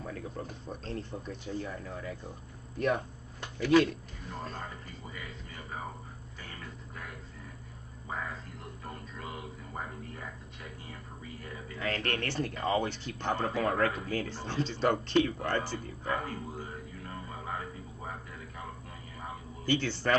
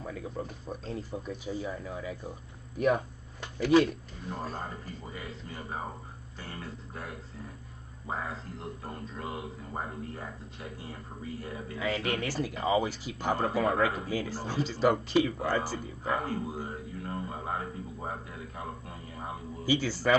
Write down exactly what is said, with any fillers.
My nigga broke it for any fucking show. You already know how that go. Yeah, forget it. You know, a lot of people ask me about Famous Jackson. Why is he hooked on drugs and why do we have to check in for rehab? And, and then this nigga always keep popping up on my recommended, so I'm just gonna keep watching it, bro. Hollywood, you know, a lot of people go out there to California and Hollywood. He just